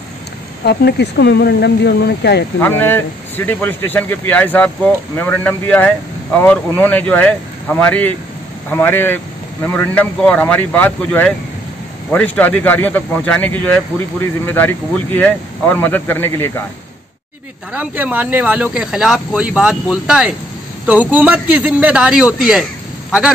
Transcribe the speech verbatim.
आपने किसको मेमोरेंडम दिया, उन्होंने क्या यकीन? हमने सिटी पुलिस स्टेशन के पीआई साहब को मेमोरेंडम दिया है और उन्होंने जो है हमारी हमारे मेमोरेंडम को और हमारी बात को जो है वरिष्ठ अधिकारियों तक पहुंचाने की जो है पूरी पूरी जिम्मेदारी कबूल की है और मदद करने के लिए कहा है। किसी भी धर्म के मानने वालों के खिलाफ कोई बात बोलता है तो हुकूमत की जिम्मेदारी होती है। अगर